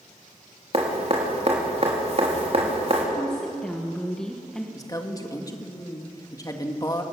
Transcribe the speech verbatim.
Sit down, Rudy, and was going to enter the room, which had been bought